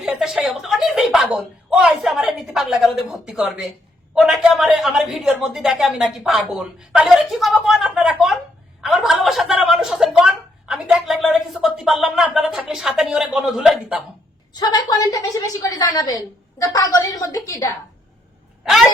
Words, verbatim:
নিজেই পাগল, ও আইসে আমার নীতি পাগলা গারদে ভর্তি করবে, ওনাকে আমার আমার ভিডিওর মধ্যে দেখে আমি নাকি পাগল। তাহলে ওরা কি কব কোন, আপনারা কোন, আমার ভালোবাসা যারা মানুষ আছেন কোন, আমি দেখ লাগলে ওরা কিছু করতে পারলাম না, আপনারা থাকলে সাথে নিয়ে ওরা গণধুলাই দিতাম। সবাই কমেন্টে বেশি বেশি করে জানাবেন যে পাগলের মধ্যে কিডা।